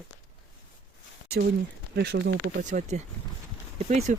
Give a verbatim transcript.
Сьогодні вийшов знову попрацювати теплицю.